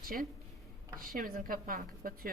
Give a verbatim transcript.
için şişemizin kapağını kapatıyoruz.